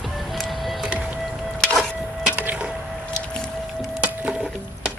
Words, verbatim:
(no speech)